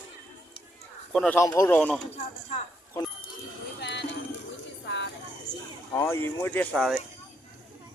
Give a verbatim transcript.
คนละทองเผาโรเนาะคนอ๋อยีมุ้ยเจสาเลย